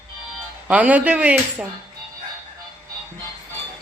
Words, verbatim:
А ну дивися.